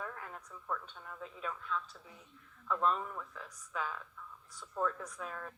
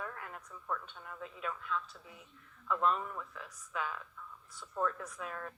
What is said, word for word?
And it's important to know that you don't have to be alone with this, that um, support is there.